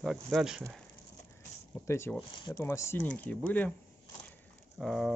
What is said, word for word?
Так, дальше. Вот эти вот. Это у нас синенькие были.